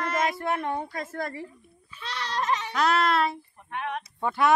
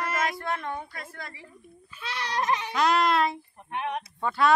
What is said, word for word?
আজি হাই পথাৰ